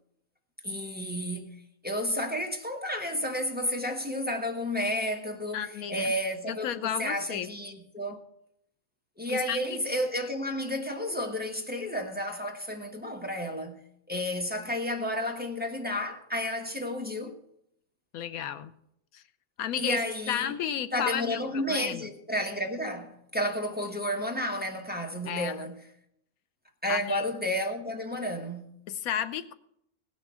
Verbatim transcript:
E eu só queria te contar mesmo, saber se você já tinha usado algum método, Amiga, eh, eu saber tô o que igual você a acha você. disso. E Tu aí eles sabe? eu eu tenho uma amiga que ela usou durante três anos, ela fala que foi muito bom pra ela. Eh, só que aí agora ela quer engravidar, aí ela tirou o D I U, Legal. Amiga, e e aí sabe tá qual é o meu demorando problema? meses pra ela engravidar, porque ela colocou o D I U hormonal, né, no caso do É, dela. Aí agora o amiga, dela tá demorando. sabe